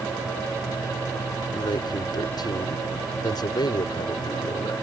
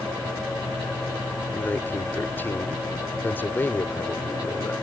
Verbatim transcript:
Number eighteen thirteen, Pennsylvania Public Utility.